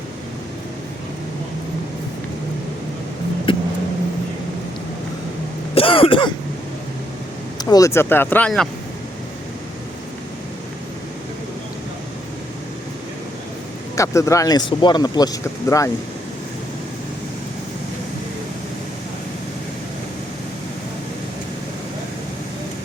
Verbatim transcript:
Вулиця Театральна. Катедральний собор на площі Катедральній.